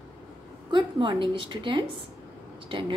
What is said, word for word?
Good morning students. Standard